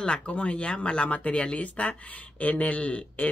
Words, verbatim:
la, ¿cómo se llama? La materialista en el... En